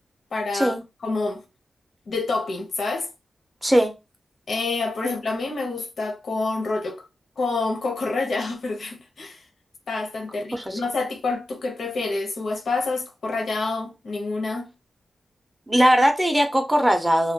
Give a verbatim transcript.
para Sí, como de topping, ¿sabes? sí. Eh, por ejemplo, a mí me gusta con rollo, con coco rallado, perdón. Está bastante rico. Cosas No sé así. a ti cuál tú qué prefieres, uvas pasas, coco rallado, ninguna. La verdad te diría coco rallado.